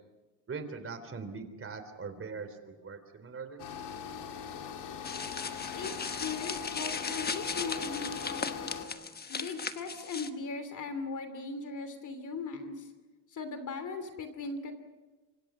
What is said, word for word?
reintroduction, big cats or bears would work similarly? It could, but unfortunately, big cats and bears are more dangerous to humans. So the balance between